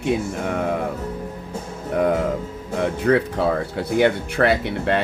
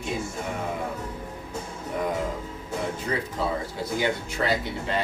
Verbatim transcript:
uh, uh, uh, drift cars because he has a track in the back.